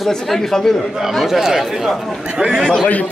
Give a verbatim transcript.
That's when you come in.